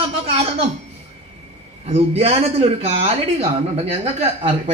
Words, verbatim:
അത് ഉദ്യാനത്തിൽ ഒരു കാലടി കാണുന്നുണ്ട് ഞങ്ങൾക്ക്